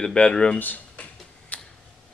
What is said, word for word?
The bedrooms.